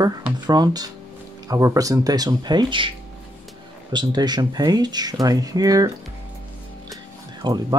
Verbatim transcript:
on front our presentation page presentation page right here, Holy Bible.